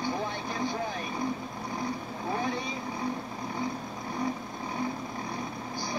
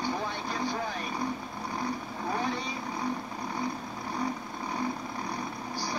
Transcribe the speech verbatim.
Right is right. Ready.